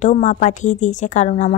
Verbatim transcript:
মাপাঠিয়ে দিয়েছে, কারণ আমার